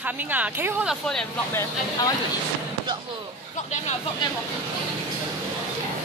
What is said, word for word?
Coming ah, can you hold the phone and vlog them? I want to eat. Vlog who? Vlog them lah, vlog them.